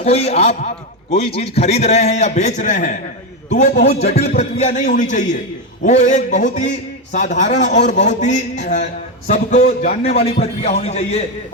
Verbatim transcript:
कोई आप कोई चीज खरीद रहे हैं या बेच रहे हैं तो वो बहुत जटिल प्रक्रिया नहीं होनी चाहिए, वो एक बहुत ही साधारण और बहुत ही सबको जानने वाली प्रक्रिया होनी चाहिए।